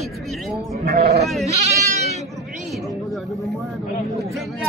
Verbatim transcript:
أربعين